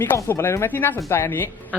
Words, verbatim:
มีกล่องสุ่มอะไรรู้ไหมที่น่าสนใจอันนี้